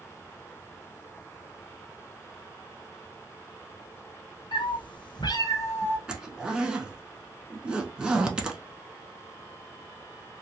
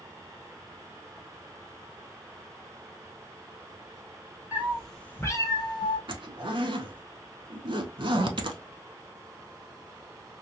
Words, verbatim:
(no speech)